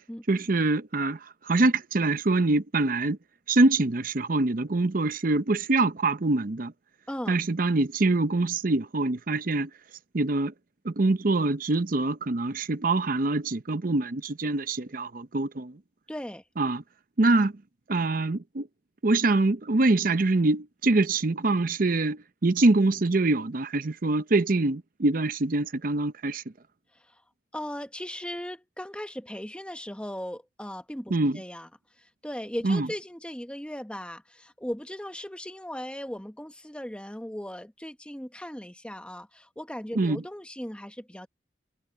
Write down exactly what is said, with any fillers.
就是呃，好像看起来说你本来申请的时候，你的工作是不需要跨部门的，但嗯。是当你进入公司以后，你发现你的呃工作职责可能是包含了几个部门之间的协调和沟通。对。啊，那呃，我我想问一下，就是你这个情况是一进公司就有的，还是说最近一段时间才刚刚开始的？呃，其实刚开始培训的时候，呃，并不是嗯这样。对，也就嗯最近这一个月吧，我不知道是不是因为我们公司的人，我最近看了一下啊，我感觉流嗯动性还是比较